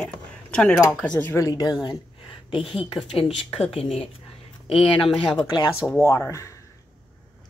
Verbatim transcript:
Turn it off because it's really done. The heat could finish cooking it. And I'm going to have a glass of water.